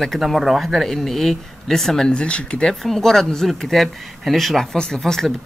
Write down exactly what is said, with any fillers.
كده مره واحده، لان ايه لسه ما نزلش الكتاب. فمجرد نزول الكتاب هنشرح فصل فصل